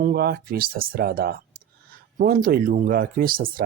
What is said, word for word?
Lunga questa strada. Quando è lunga questa strada?